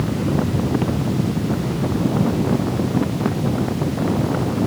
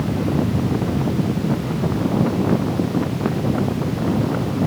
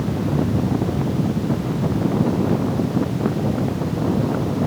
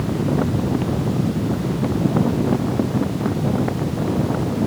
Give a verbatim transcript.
(no speech)